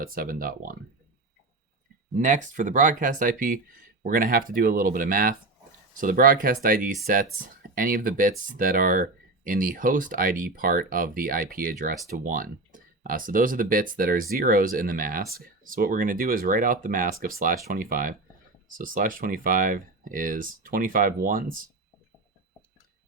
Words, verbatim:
seven dot one. Next, for the broadcast I P, we're going to have to do a little bit of math. So the broadcast I D sets any of the bits that are in the host I D part of the I P address to one. Uh, so those are the bits that are zeros in the mask. So what we're going to do is write out the mask of slash twenty-five. So slash twenty-five is twenty-five ones